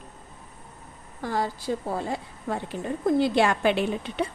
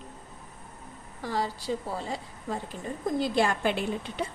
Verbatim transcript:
arch പോലെ വരയ്ക്കേണ്ട ഒരു കുഞ്ഞു ഗ്യാപ്പ് ഇടയിലിട്ടിട്ട്